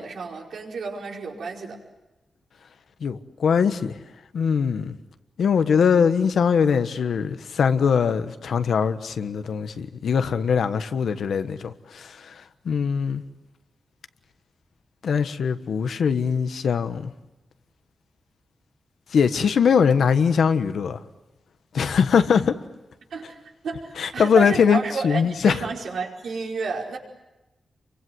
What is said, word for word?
上了，跟这个方面是有关系的。有关系。嗯，因为我觉得音箱有点是三个长条形的东西，一个横着两个竖的之类的那种。嗯，但是不是音箱，也其实没有人拿音箱娱乐。他不能天天那你要说，哎，你取音箱。非常喜欢听音乐，那